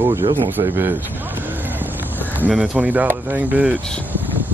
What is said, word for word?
Oh, just won't say bitch. And then the twenty dollars ain't bitch.